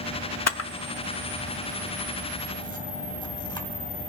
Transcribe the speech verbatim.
(no speech)